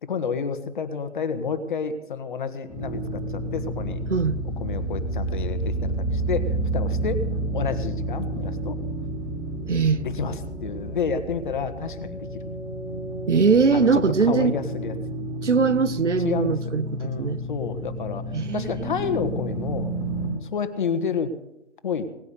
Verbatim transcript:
で、今度お湯を捨てた状態でもう一回その同じ鍋使っちゃって、そこにはい。お米をこうやってちゃんと入れてひたたくして、蓋をして同じ時間蒸らすとえできますっていう。で、やってみたら確かにできる。えー、あの、ちなょんっかと全香り然がするやつ。違いますね、違日本のうんですよ。作り方とうね。ん、そう。だから、確かタイのお米も、そうやって茹でるっぽい